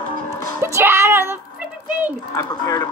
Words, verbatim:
Get your hand out of the freaking thing! I prepared a